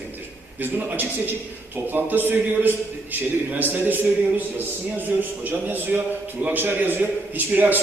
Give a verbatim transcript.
Biz bunu açık seçik toplantıda söylüyoruz, şeyde üniversitede söylüyoruz, yazısını yazıyoruz, hocam yazıyor, Tuğrul Akşar yazıyor, hiçbir reaksiyon